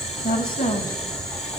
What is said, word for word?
Harusnya